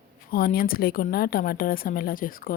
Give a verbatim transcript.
onions లేకుండా టమాటా రసం ఎలా చేసుకోవాలి